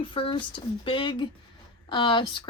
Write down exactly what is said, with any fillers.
First big uh, scratch